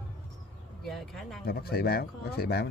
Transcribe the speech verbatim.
Giờ khả năng là bác sĩ báo, bác sĩ báo